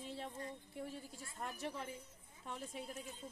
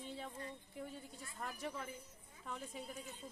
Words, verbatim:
নিয়ে যাব, কেউ যদি কিছু সাহায্য করে তাহলে সেইটা থেকে খুব